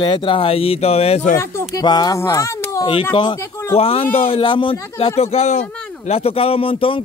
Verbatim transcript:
letras allí, todo eso. No las toqué paja. Con la mano, y las con, toqué con los ¿cuándo? ¿La has tocado? ¿La has tocado un montón?